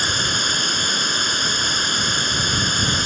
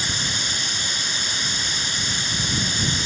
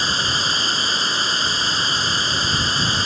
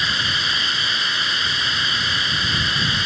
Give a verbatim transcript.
(no speech)